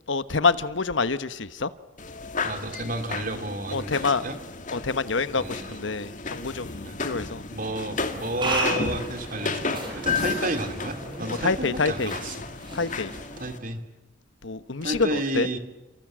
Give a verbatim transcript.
어 대만 정보 좀 알려줄 수 있어? 아, 너 대만 가려고 어 대만 있어요? 어 대만 여행 가고 싶은데 정보 좀 필요해서. 뭐 뭐 알려줄까? 타이페이 가는 거야? 어 타이페이 타이페이 타이페이 타이페이 뭐 음식은 타이페이... 어때?